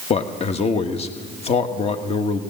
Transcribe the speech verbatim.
But, as always, thought brought no